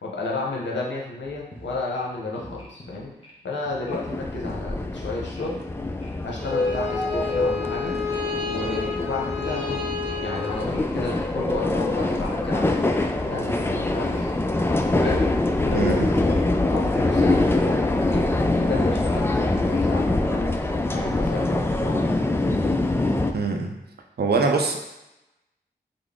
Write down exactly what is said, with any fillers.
وابقى لا بعمل لده مية في المية ولا بعمل لده خالص، فاهمني؟ فانا دلوقتي مركز على شويه الشغل، هشتغل بتاع اسبوع كده ولا حاجه، وبعد كده هاخد يعني هظبط كده الكورة وبعد كده هو انا بص